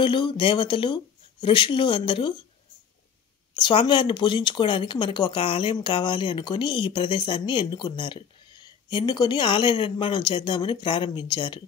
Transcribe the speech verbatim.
దేవతలు ఋషులు అందరూ స్వామివారిని పూజించుకోవడానికి మనకు ఒక ఆలయం కావాలి అనుకొని ఈ ప్రదేశాన్ని ఎన్నుకున్నారు. ఎన్నుకొని ఆలయ నిర్మాణం చేద్దామని ప్రారంభించారు.